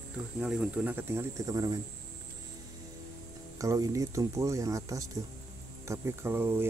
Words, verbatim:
Tuh ningali huntuna ketinggalan itu kameramen. Kalau ini tumpul yang atas tuh, tapi kalau